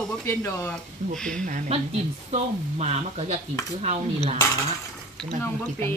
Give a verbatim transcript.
บ่เป็นดอกบ่เป็นหมาแม่มันกินส้มหมามันก็อยากกินคือเฮานี่ล่ะน้องบ่เป็น